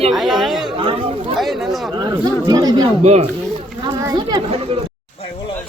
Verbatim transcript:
ભાઈ ઓલા